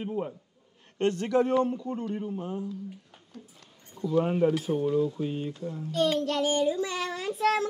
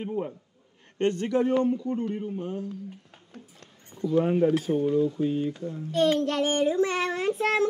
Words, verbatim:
Buwa ezziga ly'omukulu liruma kubanga lisobola okuyiika enjala eruma abantu